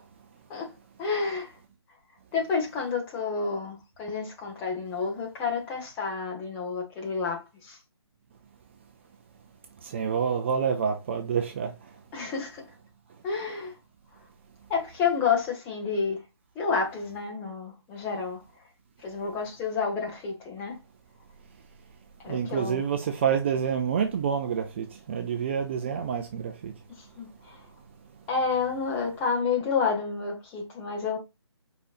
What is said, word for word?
Depois, quando tu, quando a gente se encontrar de novo, eu quero testar de novo aquele lápis. Sim, vou, vou levar, pode deixar. É porque eu gosto, assim, de, de lápis, né, no, no geral. Por exemplo, eu gosto de usar o grafite, né? É Inclusive, eu... você faz desenho muito bom no grafite. Eu devia desenhar mais com grafite. É, eu, eu tava meio de lado no meu kit, mas eu